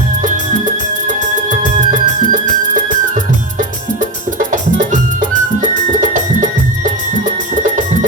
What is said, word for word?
(no speech)